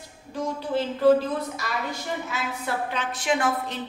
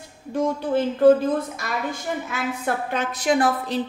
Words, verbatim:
do to introduce addition and subtraction of integer.